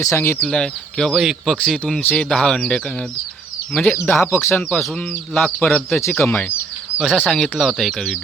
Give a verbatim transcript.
सांगितलं आहे की बाबा एक पक्षी तुमचे दहा अंडे म्हणजे दहा पक्ष्यांपासून लाखपर्यंतची कमाई असा सांगितला होता एका व्हिडिओ.